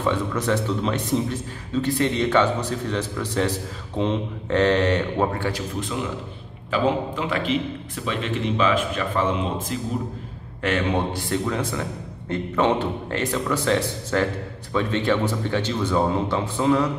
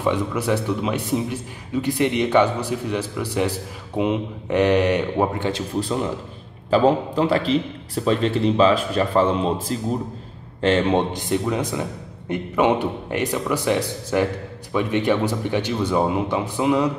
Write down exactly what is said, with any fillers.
faz o processo todo mais simples do que seria caso você fizesse o processo com é, o aplicativo funcionando, tá bom? Então tá aqui, você pode ver que ali embaixo já fala modo seguro, é, modo de segurança, né? E pronto, esse é o processo, certo? Você pode ver que alguns aplicativos ó, não estão funcionando,